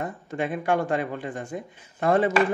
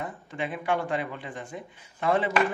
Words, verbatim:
তো দেখেন কালো তারে ভোল্টেজ আছে, তাহলে বুঝলাম